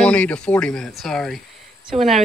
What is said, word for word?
twenty to forty minutes, sorry. So when I